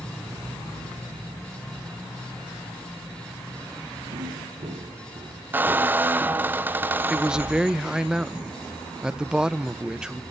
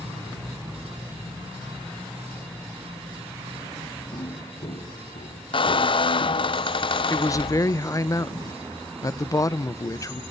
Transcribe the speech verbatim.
It was a very high mountain, at the bottom of which